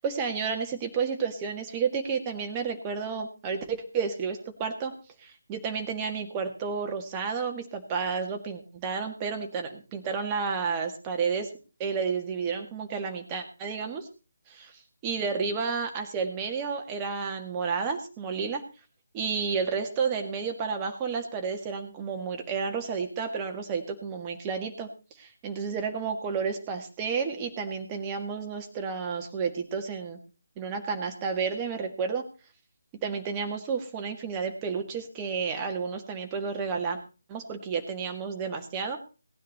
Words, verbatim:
Pues se añoran ese tipo de situaciones. Fíjate que también me recuerdo, ahorita que describes tu cuarto, yo también tenía mi cuarto rosado, mis papás lo pintaron, pero mitar- pintaron las paredes, eh, las dividieron como que a la mitad, digamos, y de arriba hacia el medio eran moradas, como lila, y el resto del medio para abajo las paredes eran como muy, eran rosadita, pero un rosadito como muy clarito. Entonces era como colores pastel y también teníamos nuestros juguetitos en, en una canasta verde, me recuerdo. Y también teníamos uf, una infinidad de peluches que algunos también pues los regalamos porque ya teníamos demasiado.